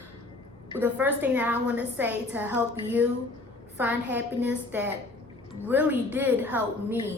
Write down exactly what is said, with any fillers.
The first thing that I want to say to help you find happiness that really did help me